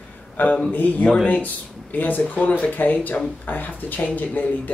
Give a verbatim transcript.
Um, he urinates. He has a corner of the cage. Um, I have to change it nearly daily.